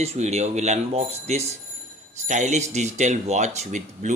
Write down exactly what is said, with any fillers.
this video we'll unbox this stylish digital watch with blue